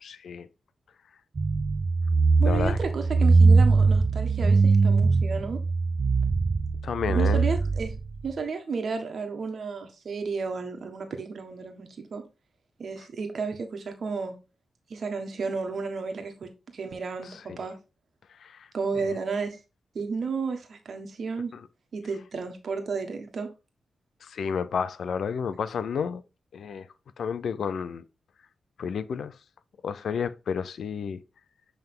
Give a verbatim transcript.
Sí. La Bueno, y verdad es otra cosa que me genera mo nostalgia a veces es la música, ¿no? también, ¿No ¿eh? solías, eh, ¿no solías mirar alguna serie o al- alguna película cuando eras más chico? Y, es- y cada vez que escuchás como esa canción o alguna novela que, escu- que miraban tus Sí. papás, como que de la Eh, nada decís, no, esa canción, mm, y te transporta directo. sí, me pasa, la verdad que me pasa, no eh, justamente con películas o series, pero sí.